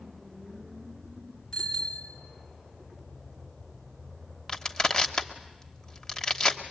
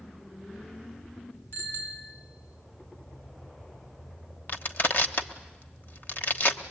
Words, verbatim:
(no speech)